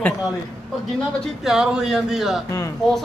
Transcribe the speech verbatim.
ਪਾਉਣ ਵਾਲੇ, ਪਰ ਜਿੰਨਾ ਵਿੱਚ ਤਿਆਰ ਹੋਈ ਜਾਂਦੀ ਆ ਉਸ